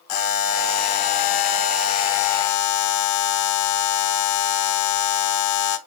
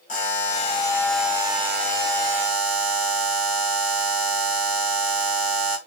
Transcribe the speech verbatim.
(no speech)